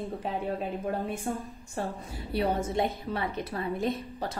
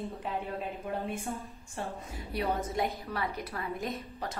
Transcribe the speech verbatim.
को कार्य अगाडि बढाउनेछौँ। सो यो हजुरलाई मार्केटमा हामीले पठाउँ।